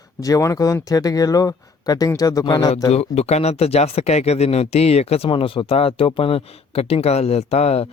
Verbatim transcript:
जेवण करून थेट गेलो कटिंगच्या दुकानात. दुकानात जास्त काय कधी नव्हती, एकच माणूस होता, तो पण कटिंग करायला होता.